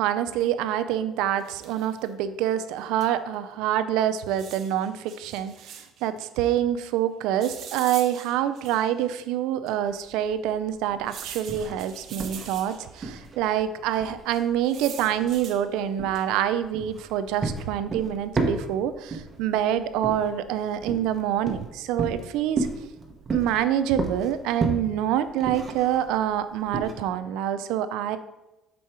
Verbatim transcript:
Honestly, I think that's one of the biggest hard, uh, hardness with the non-fiction. That staying focused. I have tried a few uh, straightens that actually helps me thoughts. Like I, I make a tiny routine where I read for just twenty minutes before bed or uh, in the morning. So it feels manageable and not like a, uh marathon. Also, I